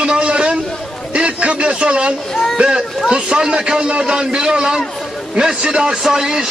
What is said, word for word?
Müslümanların ilk kıblesi olan ve kutsal mekanlardan biri olan Mescid-i Aksa'yı